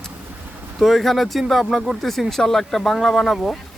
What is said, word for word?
তো এখানে চিন্তা ভাবনা করতেছি ইনশাল্লাহ একটা বাংলা বানাবো।